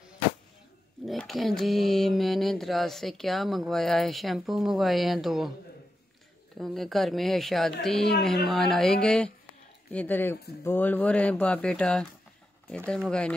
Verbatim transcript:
देखें जी, मैंने दराज से क्या मंगवाया है। शैम्पू मंगवाए हैं दो, क्योंकि घर में है शादी, मेहमान आएंगे। इधर एक बोल वो रहे बाप बेटा, इधर मंगाए